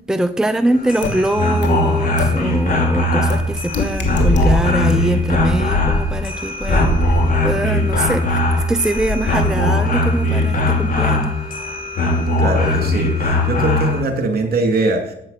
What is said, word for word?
pero claramente los globos o cosas que se puedan colgar ahí entre medio como para que puedan, puedan, no sé, que se vea más agradable como para este cumpleaños. Claro que sí, yo creo que es una tremenda idea.